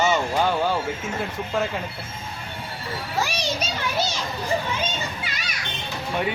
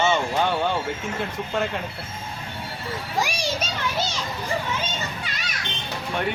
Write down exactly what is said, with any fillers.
Wow wow wow ಬೆಕ್ಕಿನ ಕಣ್ಣು super ಆಗಿ ಕಾಣುತ್ತೆ.